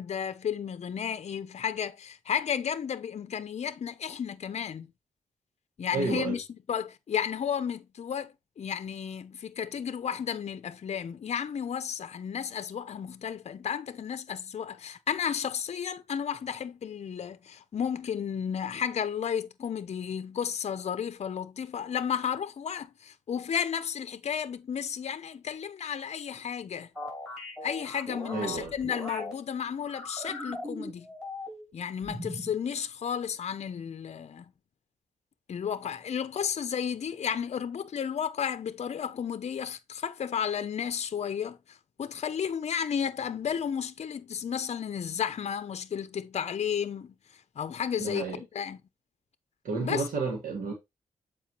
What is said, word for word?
ده فيلم غنائي، في حاجة حاجة جامدة بإمكانياتنا إحنا كمان. يعني هي ايوه، مش متو... يعني هو متو... يعني في كاتيجوري واحدة من الأفلام. يا عمي وسع، الناس أذواقها مختلفة، أنت عندك الناس أذواق. أنا شخصيا أنا واحدة أحب ال... ممكن حاجة لايت كوميدي، قصة ظريفة لطيفة لما هروح و... وفيها نفس الحكاية بتمس، يعني اتكلمنا على أي حاجة، أي حاجة من ايوه، مشاكلنا الموجودة معمولة بشكل كوميدي. يعني ما تفصلنيش خالص عن ال... الواقع. القصة زي دي يعني اربط لي الواقع بطريقة كوميدية تخفف على الناس شوية، وتخليهم يعني يتقبلوا مشكلة مثلا الزحمة، مشكلة التعليم، أو حاجة ده زي حقيقي. كده. طب انت بس مثلا